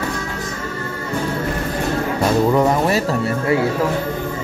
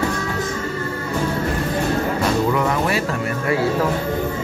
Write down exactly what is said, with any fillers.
Maduro la web también rayito.